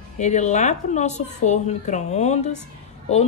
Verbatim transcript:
ele lá pro nosso forno micro-ondas ou